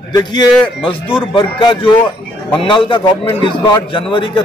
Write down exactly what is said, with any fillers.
देखिए, मजदूर वर्ग का जो बंगाल का गवर्नमेंट इस बार जनवरी के